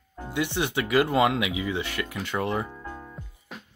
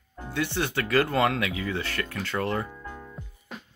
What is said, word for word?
This is the good one. They give you the shit controller.